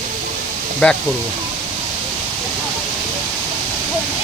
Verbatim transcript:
Back করব।